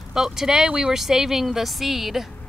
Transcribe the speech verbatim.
But today we were saving the seed